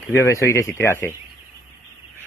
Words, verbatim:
কিভাবে শরীরে চিত্রে আছে